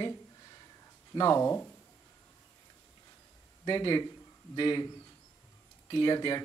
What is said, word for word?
Now they did they clear their